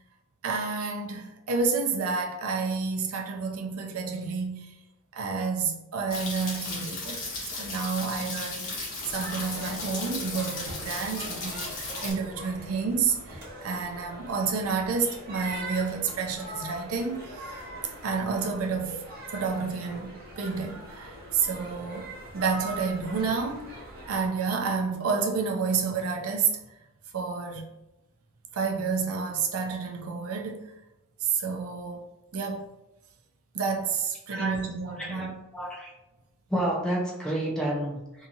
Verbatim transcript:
And ever since that, I started working full fledgedly as a curator. So now I run something of my own. We work with brands, we do individual things, and I'm also an artist. My way of expression is writing, and also a bit of photography and painting. So that's what I do now. And yeah, I've also been a voiceover artist for five years now. I've started in COVID. So yeah, that's pretty much about that. Wow, that's great. And